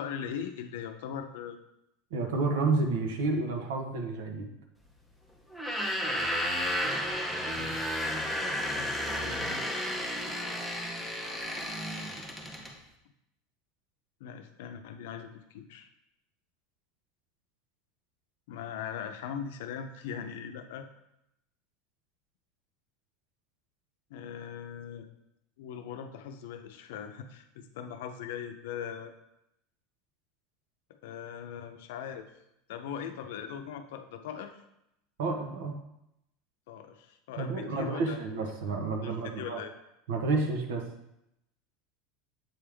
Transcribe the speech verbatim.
اللي ايه اللي يعتبر يعتبر رمز بيشير إلى الحظ الجيد. لا استنى دي عايزة تفكير. ما الحمام دي سلام يعني لا. آه والغراب ده حظ وحش فعلا. استنى حظ جيد ده. آه مش عارف. طب هو ايه؟ طب ده نوع ط- ده طائر؟ طائر اه. طائر طب طائر ما بيطير ولا تغشش بس، ما ما ما بيطير في دي ولا ما, ايه؟ ما تغشش بس.